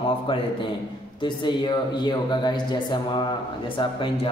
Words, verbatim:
Of कर देते हैं। तो इससे ये ये होगा गाइस, जैसे हम जैसे आप कहीं जा